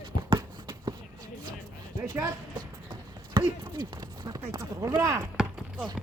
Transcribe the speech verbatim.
Nice shot! Uy! Patay ka. Wala!